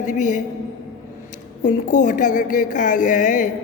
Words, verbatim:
भी है, उनको हटा करके कहा गया है